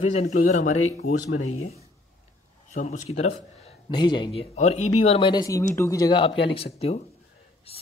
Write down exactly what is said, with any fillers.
Service enclosure हमारे course में नहीं है, सो हम उसकी तरफ नहीं जाएंगे। और E B one minus E B to की जगह आप क्या लिख सकते हो,